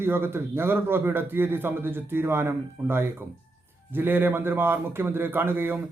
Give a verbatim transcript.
യോഗത്തിൽ നെഹ്റു ട്രോഫിയുടെ തീയതി സംബന്ധിച്ച് തീരുമാനം ഉണ്ടായേക്കും. ജില്ലയിലെ മന്ത്രിമാർ മുഖ്യമന്ത്രിയെ കാണുകയും